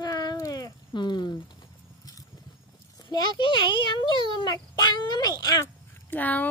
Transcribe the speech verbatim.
ngon nè. Ừ. Mẹ cái này giống như mặt trăng á mày à. Đâu.